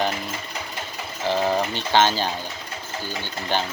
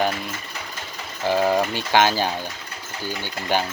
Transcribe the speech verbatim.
dan e, mikanya ya, di ini kendang.